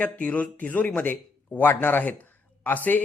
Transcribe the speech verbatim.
तिजोरीमध्ये वाढणार आहेत असे